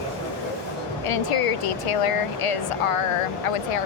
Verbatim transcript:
An interior detailer is our, I would say, our